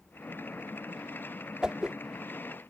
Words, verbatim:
(no speech)